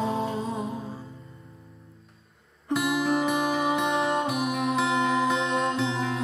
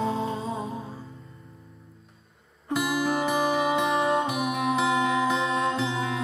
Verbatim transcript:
(no speech)